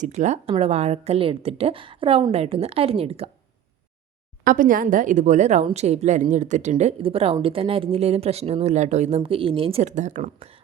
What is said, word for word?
വെച്ചിട്ടുള്ള നമ്മുടെ വാഴക്കല്ല് എടുത്തിട്ട് റൗണ്ടായിട്ടൊന്ന് അരിഞ്ഞെടുക്കാം. അപ്പോൾ ഞാൻ എന്താ ഇതുപോലെ റൗണ്ട് ഷേപ്പിൽ അരിഞ്ഞെടുത്തിട്ടുണ്ട്. ഇതിപ്പോൾ റൗണ്ടിൽ തന്നെ അരിഞ്ഞില്ലെങ്കിലും പ്രശ്നമൊന്നുമില്ല കേട്ടോ. ഇത് നമുക്ക് ഇനിയും ചെറുതാക്കണം.